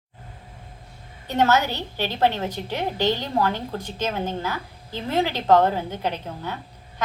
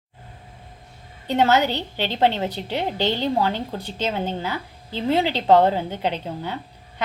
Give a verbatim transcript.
இந்த மாதிரி ரெடி பண்ணி வச்சுக்கிட்டு டெய்லி மார்னிங் குடிச்சிக்கிட்டே வந்தீங்கன்னா இம்யூனிட்டி பவர் வந்து கிடைக்குங்க.